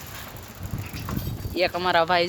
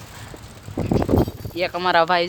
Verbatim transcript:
એક અમારા ભાઈ